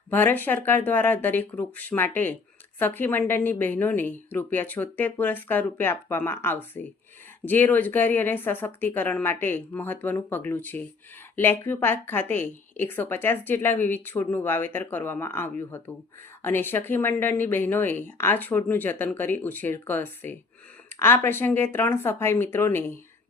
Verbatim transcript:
ભારત સરકાર દ્વારા દરેક વૃક્ષ માટે સખી મંડળની બહેનોને રૂપિયા છોતેર પુરસ્કાર રૂપે આપવામાં આવશે, જે રોજગારી અને સશક્તિકરણ માટે મહત્વનું પગલું છે. લેકવ્યુ પાર્ક ખાતે એકસો પચાસ જેટલા વિવિધ છોડનું વાવેતર કરવામાં આવ્યું હતું અને સખી મંડળની બહેનોએ આ છોડનું જતન કરી ઉછેર કરશે. આ પ્રસંગે ત્રણ સફાઈ મિત્રોને